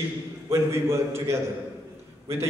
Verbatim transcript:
when we work together. With the